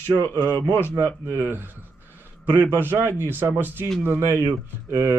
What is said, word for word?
що е, можна е, при бажанні самостійно нею е,